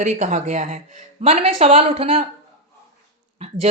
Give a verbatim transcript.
कहा गया है। मन में सवाल उठना